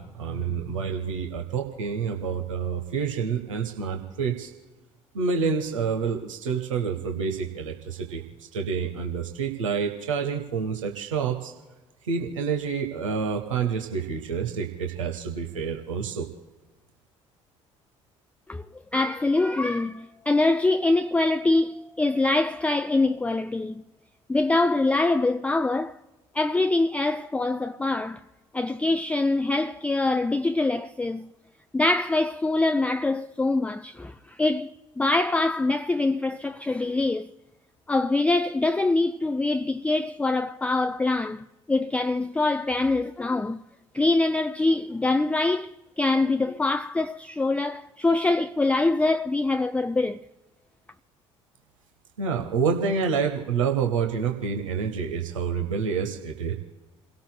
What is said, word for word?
I mean, while we are talking about uh, fusion and smart grids, millions uh, will still struggle for basic electricity, studying under streetlight, charging phones at shops. Clean energy uh, can't just be futuristic; it has to be fair also. Absolutely. Energy inequality is lifestyle inequality. Without reliable power, everything else falls apart. Education, healthcare, digital access. That's why solar matters so much. It bypasses massive infrastructure delays. A village doesn't need to wait decades for a power plant. It can install panels now. Clean energy done right can be the fastest solar, social equalizer we have ever built. Yeah, one thing I like, love about you know clean energy is how rebellious it is.